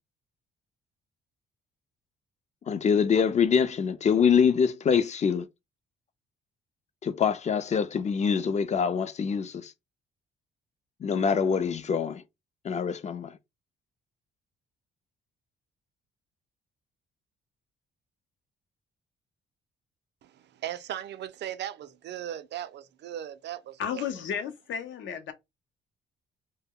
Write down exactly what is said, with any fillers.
until the day of redemption, until we leave this place, Sheila, to posture ourselves to be used the way God wants to use us, no matter what He's drawing. And I rest my mind. As Sonia would say, that was good. That was good. That was I good. was just saying that.